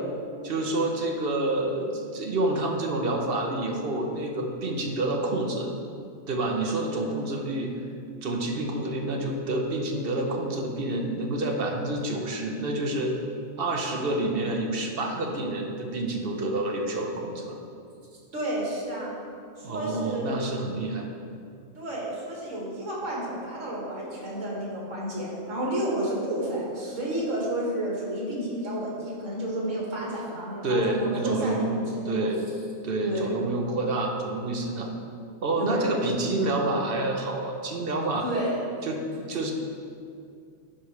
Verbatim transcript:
就是说这个这用他们这种疗法了以后，那个病情得到控制，对吧？你说的总控制率、总疾病控制率，那就得病情得到控制的病人能够在百分之九十，那就是二十个里面有十八个病人的病情都得到了有效的控制了。对，是啊，说是哦，那是很厉害。对，说是有一个患者达到了完全的那个缓解，然后六个是部分，十一个说是属于病情比较稳定，可能就是说没有发展嘛，没有发展对，那肿瘤，到扩散那种程度。对对，肿瘤没有对扩大，肿瘤没生长。哦，那这个比对基因疗法还好啊，基因疗法对。就就是